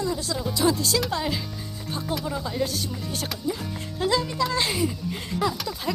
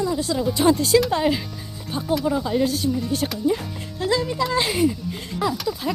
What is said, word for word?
하시라고 저한테 신발 바꿔보라고 알려주신 분이 계셨거든요. 감사합니다. 아, 또 발